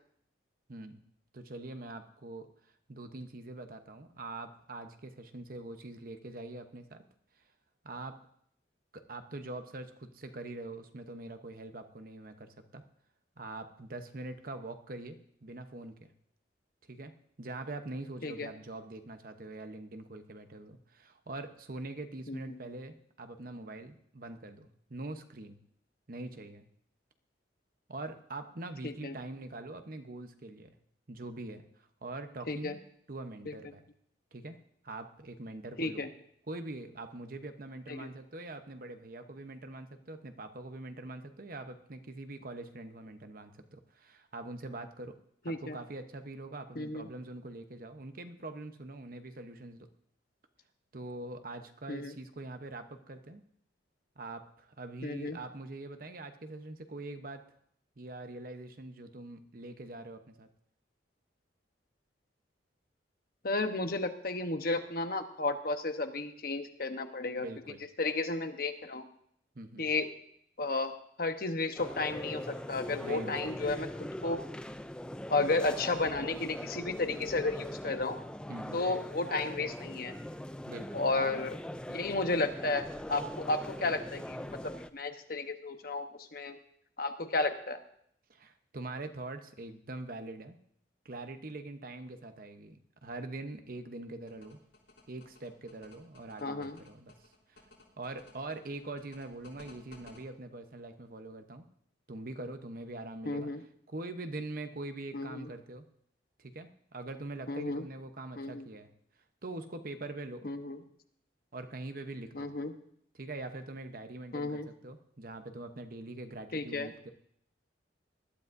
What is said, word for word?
हम्म तो चलिए मैं आपको दो तीन चीज़ें बताता हूँ। आप आज के सेशन से वो चीज़ लेके जाइए अपने साथ। आप आप तो जॉब सर्च खुद से कर ही रहे हो, उसमें तो मेरा कोई हेल्प आपको नहीं मैं कर सकता। आप दस मिनट का वॉक करिए बिना फ़ोन के। ठीक है। जहाँ पे आप नहीं सोच रहे हो ठीक कि है। आप जॉब देखना चाहते हो या लिंक्डइन खोल के बैठे हो। और सोने के तीस मिनट हम्म, पहले आप अपना मोबाइल बंद कर दो। नो स्क्रीन, नहीं चाहिए। और आप ना ठीक वीकली है। टाइम निकालो अपने गोल्स के लिए, जो भी है। और ठीक टॉकिंग है। टू अ मेंटर ठीक है। भाई। ठीक है। आप एक मेंटर को ठीक लो। है। कोई भी, आप मुझे भी अपना मेंटर ठीक मान है। सकते हो, या अपने बड़े भैया को भी मेंटर मान सकते हो, अपने पापा को भी मेंटर मान सकते हो, या आप अपने किसी भी कॉलेज फ्रेंड को मेंटर मान सकते हो। आप उनसे बात करो। ठीक आपको है। काफ़ी अच्छा फील होगा। आप अपनी हम्म। प्रॉब्लम्स उनको लेके जाओ, उनके भी प्रॉब्लम सुनो, उन्हें भी सोल्यूशंस दो। तो आज का इस हम्म। चीज़ को यहाँ पे रैप अप करते हैं। आप अभी हम्म। आप मुझे ये बताएं कि आज के सेशन से कोई एक बात या रियलाइजेशन जो तुम लेके जा रहे हो अपने साथ। सर मुझे लगता है कि मुझे अपना ना थॉट प्रोसेस अभी चेंज करना पड़ेगा, क्योंकि बिल्कुल। जिस तरीके से मैं देख रहा हूँ हम्म हम्म, कि अ, हर चीज वेस्ट ऑफ टाइम नहीं हो सकता। अगर वो वही टाइम जो है मैं खुद को अगर अच्छा बनाने के लिए किसी भी तरीके से अगर यूज कर रहा हूँ, तो वो टाइम वेस्ट नहीं है। बिल्कुल। और यही मुझे लगता है। आपको आपको क्या लगता है कि मतलब मैं जिस तरीके से सोच रहा हूँ उसमें आपको क्या लगता है? तुम्हारे थॉट्स एकदम वैलिड हैं। क्लैरिटी लेकिन टाइम के साथ आएगी। हर दिन एक दिन की तरह लो, एक स्टेप की तरह लो और आगे हाँ हाँ। बढ़ते रहो बस। और और एक और चीज़ मैं बोलूँगा, ये चीज़ मैं भी अपने पर्सनल लाइफ में फॉलो करता हूँ। तुम भी करो, तुम्हें भी आराम हम्म। मिलेगा। हम्म। कोई भी दिन में कोई भी एक काम हम्म। करते हो, ठीक है, अगर तुम्हें लगता है कि हम्म। तुमने वो काम अच्छा हम्म। किया है, तो उसको पेपर पे लो हम्म। और कहीं पे भी लिख दो। हम्म। ठीक है। या फिर तुम एक डायरी मेंटेन कर हम्म। सकते हो जहाँ पे तुम अपने डेली के ठीक ग्रैटिट्यूड है। लिखते हो।